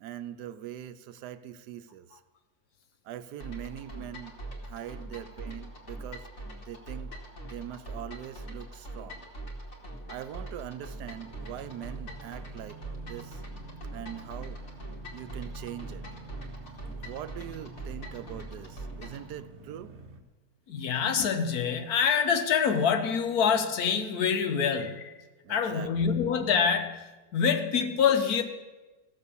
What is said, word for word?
and the way society sees us. I feel many men hide their pain because they think they must always look strong. I want to understand why men act like this and how you can change it. What do you think about this? Isn't it true? Yeah, Sanjay, I understand what you are saying very well. And you Exactly. know that when people hear